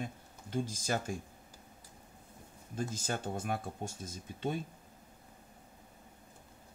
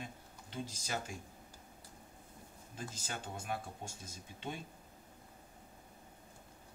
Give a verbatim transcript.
до десятой, до десятого знака после запятой